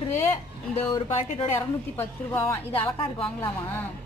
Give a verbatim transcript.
இந்த ஒரு பாக்கெட்டோட இருநூத்தி பத்து ரூபாவா? இது அழகா இருக்கு, வாங்கலாமா?